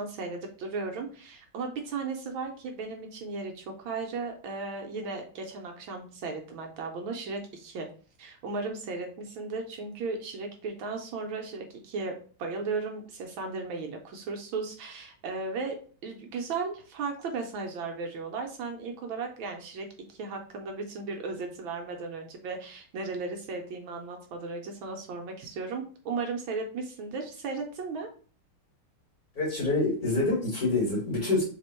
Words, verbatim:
seyredip duruyorum. Ama bir tanesi var ki benim için yeri çok ayrı. Ee, yine geçen akşam seyrettim hatta bunu. Shrek iki. Umarım seyretmişsindir. Çünkü Shrek birden sonra Shrek ikiye bayılıyorum. Seslendirme yine kusursuz. Ee, ve güzel, farklı mesajlar veriyorlar. Sen ilk olarak yani Shrek iki hakkında bütün bir özeti vermeden önce ve nereleri sevdiğimi anlatmadan önce sana sormak istiyorum. Umarım seyretmişsindir. Seyrettin mi? Evet, şurayı izledim. ikiyi de izledim. Bütün